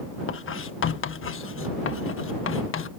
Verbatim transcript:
(no speech)